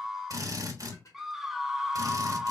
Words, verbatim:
(no speech)